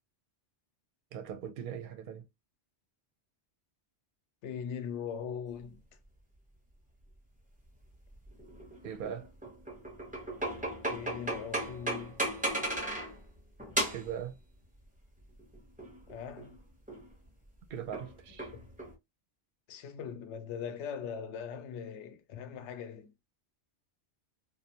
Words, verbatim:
لا طب اديني اي حاجة تانية. بين الوعود. ايه بقى؟ بين العقود. ايه بقى؟ ها. كده معرفتش. شوف المادة ده كده، ده, ده أهم أهم حاجة دي.